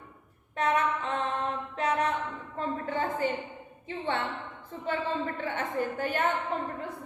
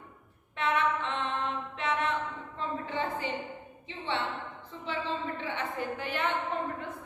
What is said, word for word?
para para computer असेल किंवा super computer असेल तर या कॉम्प्युटर